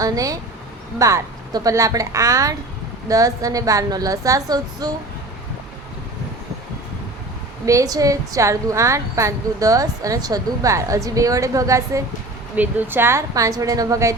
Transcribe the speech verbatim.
અને બાર. તો પહેલાં આપણે આઠ, દસ અને બારનો લસા શોધશું. બે છે, ચાર દુ આઠ, પાંચ દુ દસ અને છ દુ બાર. હજી બે વડે ભગાશે. બે દુ ચાર, પાંચ વડે ન ભગાય